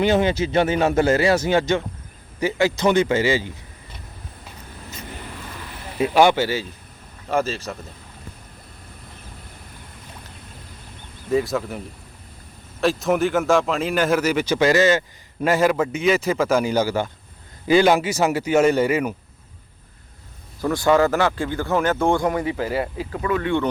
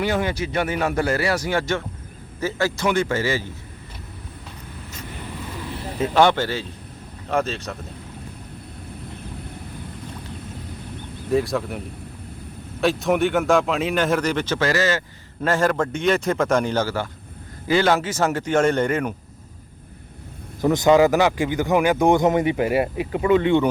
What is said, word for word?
ਹੋਈਆਂ ਚੀਜ਼ਾਂ ਦੀ ਆਨੰਦ ਲੈ ਰਹੇ ਹਾਂ ਅਸੀਂ ਅੱਜ ਤੇ ਇੱਥੋਂ ਦੀ ਪੈ ਰਿਹਾ ਜੀ ਇਹ ਆ ਪੈ ਰਿਹਾ ਜੀ ਆ ਦੇਖ ਸਕਦੇ ਹੋ ਦੇਖ ਸਕਦੇ ਹੋ ਜੀ ਇੱਥੋਂ ਦੀ ਗੰਦਾ ਪਾਣੀ ਨਹਿਰ ਦੇ ਵਿੱਚ ਪੈ ਰਿਹਾ ਹੈ। ਨਹਿਰ ਵੱਡੀ ਹੈ ਇੱਥੇ ਪਤਾ ਨਹੀਂ ਲੱਗਦਾ ਇਹ ਲਾਂਗੀ ਸੰਗਤੀ ਵਾਲੇ ਲਹਿਰੇ ਨੂੰ ਤੁਹਾਨੂੰ ਸਾਰਾ ਦਿਨ ਕੇ ਵੀ ਦਿਖਾਉਂਦੇ ਆ। ਦੋ ਥਾਵਾਂ ਦੀ ਪੈ ਰਿਹਾ ਇੱਕ ਭੜੋਲੀ ਉਰੋਂ